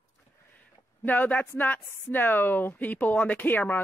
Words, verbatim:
No, that's not snow, people on the camera.